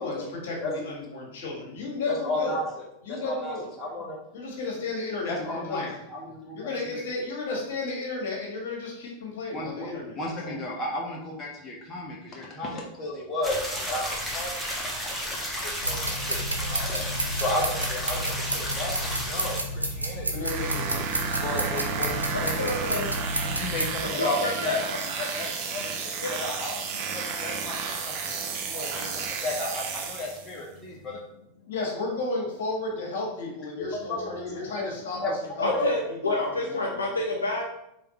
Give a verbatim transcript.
Oh, it's protecting the unborn children. You never that's all will. Nonsense. You that's never will. I wanna, you're just gonna stand the internet and complain. You're gonna stand. You're gonna stand the internet and you're gonna just keep complaining one, on the internet. One second though, I, I want to go back to your comment because your comment clearly was. So I was saying, I was saying, no, Christianity. Well, you made something about that. Yes, we're going forward to help people, and you're, you're, you're trying to stop us. Okay, well, I'm just trying, my thing about